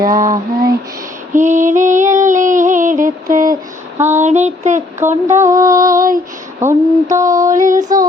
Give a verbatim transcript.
இணையல்லி எடுத்து அணைத்து கொண்டாய் உன் தோளில் சோ